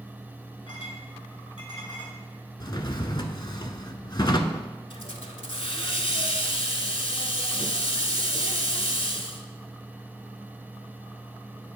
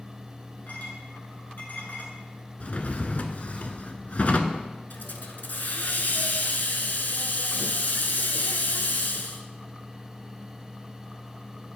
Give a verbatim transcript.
(no speech)